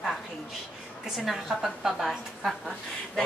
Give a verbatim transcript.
package. Kasi nakakapagpabata.